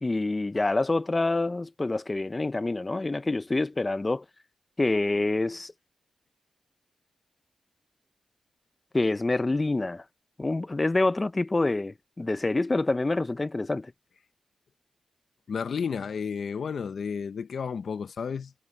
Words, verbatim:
Y ya las otras, pues las que vienen en camino, ¿no? Hay una que yo estoy esperando que es, que es Merlina. Un- es de otro tipo de, de series, pero también me resulta interesante. Merlina, eh, bueno, de, de qué va un poco, ¿sabes?